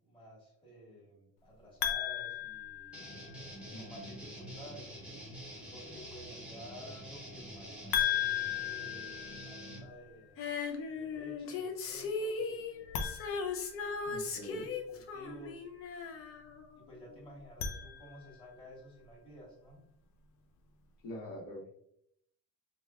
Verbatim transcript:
más eh, atrasadas y con más dificultades, porque pues allá lo que manejan es eh, la venta de, de And leche y it todo eso, seems there's no de escape for me cultivos, y now. pues ya te imaginarás tú cómo se saca eso si no hay vías, ¿no? Claro.